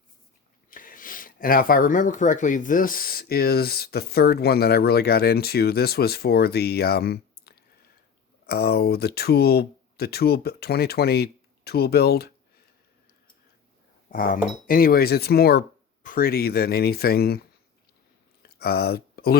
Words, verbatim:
And now, if I remember correctly, this is the third one that I really got into. This was for the um, oh the tool the tool twenty twenty tool build. Um, anyways, it's more pretty than anything. Uh,